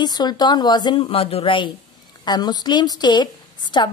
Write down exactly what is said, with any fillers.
Sultan was in Madurai, a Muslim state stubborn